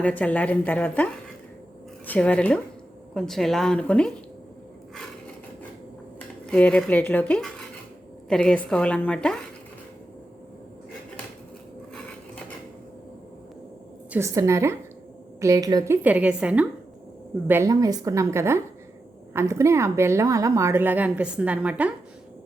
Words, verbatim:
బాగా చల్లారిన తర్వాత చివరలు కొంచెం ఇలా అనుకుని వేరే ప్లేట్లోకి తిరగేసుకోవాలన్నమాట. చూస్తున్నారా, ప్లేట్లోకి తిరగేసాను. బెల్లం వేసుకున్నాం కదా, అందుకనే ఆ బెల్లం అలా మాడులాగా అనిపిస్తుంది అనమాట.